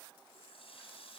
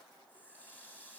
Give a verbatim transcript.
(no speech)